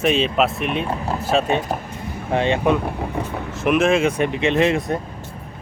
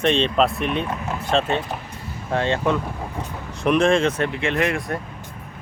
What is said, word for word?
এই পাঁচিলির সাথে এখন সন্ধে হয়ে গেছে, বিকেল হয়ে গেছে।